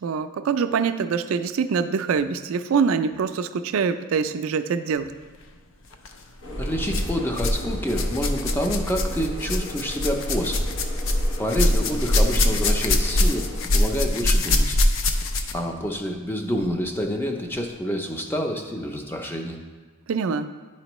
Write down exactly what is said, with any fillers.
Так, а как же понять тогда, что я действительно отдыхаю без телефона, а не просто скучаю и пытаюсь убежать от дел? Отличить отдых от скуки можно потому, как ты чувствуешь себя после. Полезный отдых обычно возвращает силы и помогает больше думать. А после бездумного листания ленты часто появляется усталость или раздражение. Поняла.